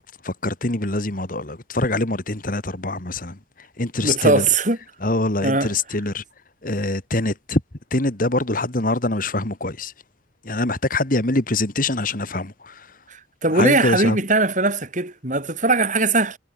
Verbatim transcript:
فكرتني بالذي مضى، والله كنت اتفرج عليه مرتين تلاتة أربعة مثلا. انترستيلر. بتهزر. اه والله آه. انترستيلر. آه تينت. تينت ده برضو لحد النهارده انا مش فاهمه كويس. يعني انا محتاج حد يعمل لي برزنتيشن عشان افهمه. طب وليه يا حاجة صعبة. حبيبي تعمل في نفسك كده؟ ما تتفرج على حاجة سهلة.